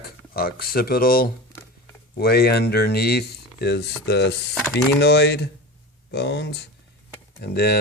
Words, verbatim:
occipital. Way underneath is the sphenoid bones, and then